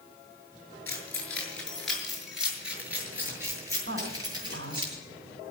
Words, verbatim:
But